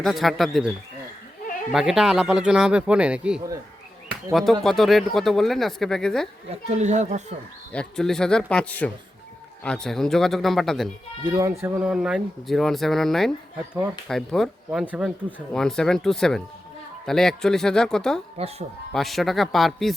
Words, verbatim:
এটা ছাড়টা দেবেন, বাকিটা আলাপ আলোচনা হবে ফোনে নাকি? কত কত রেট কত বললেন আজকে প্যাকেজে? একচল্লিশ হাজার পাঁচশো। একচল্লিশ হাজার পাঁচশো। আচ্ছা, এখন যোগাযোগ নাম্বারটা দেন। Zero one seven one nine zero one seven one nine five four five four one seven two seven one seven two seven. তাহলে একচল্লিশ হাজার কত? পাঁচশো। পাঁচশো টাকা পার পিস